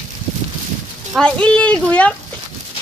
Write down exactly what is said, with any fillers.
Ah, ilil kuya.